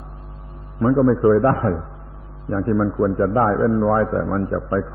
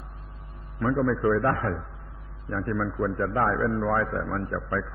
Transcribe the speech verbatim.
มันก็ไม่เคยได้อย่างที่มันควรจะได้เว้นไว้แต่มันจะไป